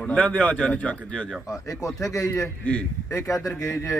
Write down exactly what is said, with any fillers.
लेंदे आ जानी चक जे जा एक उत्थे गई जे जी एक इधर गई जे